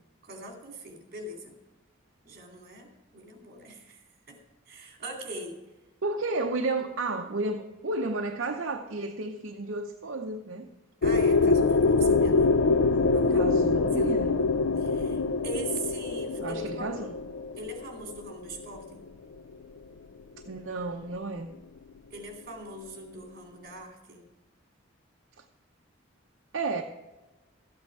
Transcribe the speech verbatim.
Casado com filho, beleza. Já não é William Bonner. Ok. Por quê? O William. Ah, o William, o William Bonner é casado e ele tem filho de outra esposa, né? Ah, é? Casou com uma sabia não. Casou, Sim. menina. Esse. Eu acho que ele casou. Ele é famoso do ramo do esporte? Não, não é. Ele é famoso do ramo da arte? É.